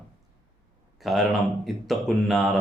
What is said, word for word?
കാരണം ഇത്തഖുന്നാറ